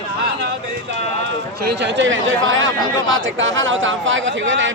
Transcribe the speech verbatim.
上場最平最快啊！五個八直達黑柳站快過條嘅靚。